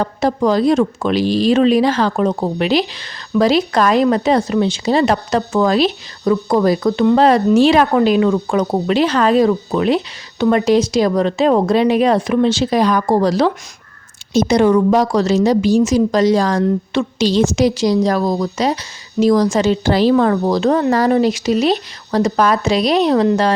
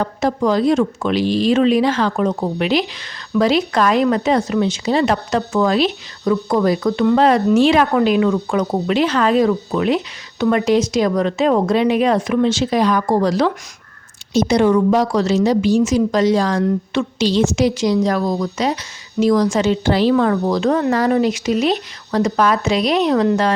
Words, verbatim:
ದಪ್ಪ ದಪ್ಪವಾಗಿ ರುಬ್ಕೊಳ್ಳಿ. ಈರುಳ್ಳಿನ ಹಾಕೊಳ್ಳೋಕೆ ಹೋಗಬೇಡಿ, ಬರೀ ಕಾಯಿ ಮತ್ತು ಹಸಿರು ಮೆಣಸಿನ್ಕಾಯಿನ ದಪ್ಪ ದಪ್ಪವಾಗಿ ರುಬ್ಕೋಬೇಕು. ತುಂಬ ನೀರು ಹಾಕ್ಕೊಂಡು ಏನು ರುಬ್ಕೊಳ್ಳೋಕೆ ಹೋಗಬೇಡಿ, ಹಾಗೆ ರುಬ್ಕೊಳ್ಳಿ, ತುಂಬ ಟೇಸ್ಟಿಯಾಗಿ ಬರುತ್ತೆ. ಒಗ್ಗರಣೆಗೆ ಹಸಿರು ಮೆಣಸಿನ್ಕಾಯಿ ಹಾಕೋ ಬದಲು ಈ ಥರ ರುಬ್ಬಾಕೋದ್ರಿಂದ ಬೀನ್ಸಿನ ಪಲ್ಯ ಅಂತೂ ಟೇಸ್ಟೇ ಚೇಂಜ್ ಆಗೋಗುತ್ತೆ. ನೀವು ಒಂದು ಸಾರಿ ಟ್ರೈ ಮಾಡ್ಬೋದು. ನಾನು ನೆಕ್ಸ್ಟ್ ಇಲ್ಲಿ ಒಂದು ಪಾತ್ರೆಗೆ ಒಂದು